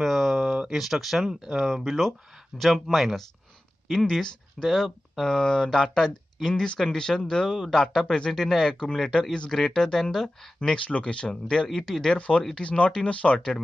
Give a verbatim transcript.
uh, instruction uh, below jump minus. In this, the uh, data in this condition, the data present in the accumulator is greater than the next location. There it therefore it is not in a sorted